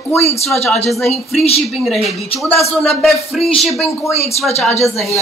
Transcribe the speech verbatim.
कोई extra charges नहीं, free shipping रहेगी। चौदह सौ नब्बे फ्री शिपिंग, कोई एक्स्ट्रा चार्जेस नहीं।